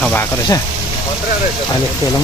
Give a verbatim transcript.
भएको रहेछ अहिले